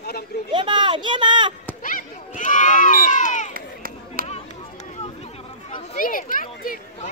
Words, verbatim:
Adam drugi. Nie ma, nie ma! Nie!